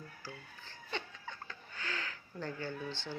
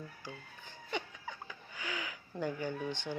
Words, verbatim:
Nagaluso